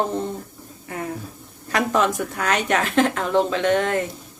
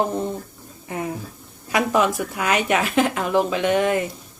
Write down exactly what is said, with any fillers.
ลงขั้นตอนสุดท้ายจะเอาลงไปเลย